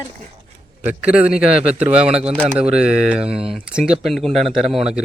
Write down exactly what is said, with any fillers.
வைக்கிறது நீ பெற்றுருவா. உனக்கு வந்து அந்த ஒரு சிங்கப்பெண்ணுக்கு உண்டான திறமை உனக்கு